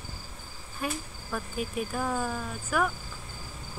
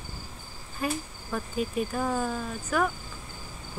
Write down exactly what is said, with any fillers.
はい、お手手どうぞ。